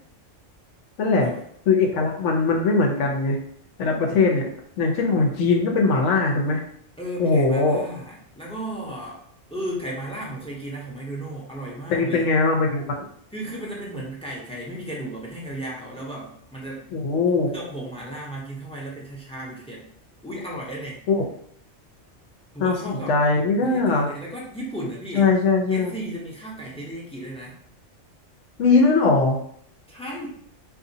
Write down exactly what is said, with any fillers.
นั่นแหละคือเอกลักษณ์มันมันไม่เหมือนกันไงแต่ละประเทศเนี่ยอย่างเช่นของจีนก็เป็นหม่าล่าถูกไหมเออโอ้โหเป็นไก่มาล่าแล้วก็เออไก่มาล่าผมเคยกินนะของแมคโดนัลด์อร่อยมากเลยเป็นเป็นไงบ้างเป็นไงบ้างคือคือมันจะเป็นเหมือนไก่ไก่ไม่มีกระดูกอะเป็นแท่งยาวๆแล้วแบบมันจะโอ้โหเครื่องผงมาล่ามากินเข้าไปแล้วเป็นชาๆเผ็ดๆอุ้ยอร่อยเลยเนี่ยโอ้ผมน่าว่าเข้ากับสนใจนี่ประได้เหรอเทศจีนเลยแล้วก็ญี่ปุ่นนะพี่ ใช่ใช่ใช่ เค เอฟ ซี จะมีข้าวไก่เทริยากิด้วยนะมีด้วยเหรอใช่